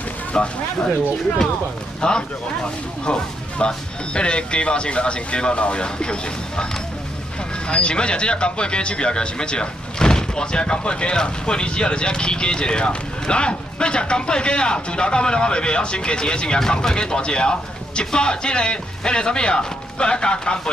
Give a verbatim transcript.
來，呢條呢條好辦啊！好，來，迄個雞肉先來，啊先雞肉撈呀，扣住。想要食這隻干貝雞手臂個，想要食？大隻干貝雞啊，過年時啊就只起雞一個啊。來，要食干貝雞啊，自頭到尾攏我袂賣啊，先加錢先啊，干貝雞大隻啊，一包這個迄個啥物啊，搁來加干貝。